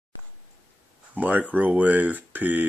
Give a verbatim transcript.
Microwave P